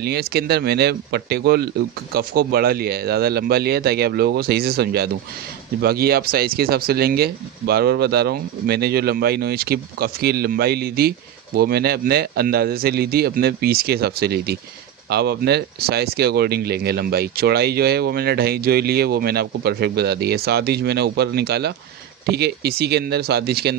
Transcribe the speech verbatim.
इसके अंदर मैंने पट्टे को कफ को बड़ा लिया है, ज़्यादा लंबा लिया है ताकि आप लोगों को सही से समझा दूँ। बाकी आप साइज़ के हिसाब से लेंगे, बार बार बता रहा हूँ। मैंने जो लंबाई नौ इंच की कफ की लंबाई ली थी वो मैंने अपने अंदाजे से ली थी, अपने पीस के हिसाब से ली थी। आप अपने साइज़ के अकॉर्डिंग लेंगे लंबाई। चौड़ाई जो है वो मैंने ढाई इंच जो ली है वो मैंने आपको परफेक्ट बता दी है। सात इंच मैंने ऊपर निकाला, ठीक है। इसी के अंदर सात इंच के अंदर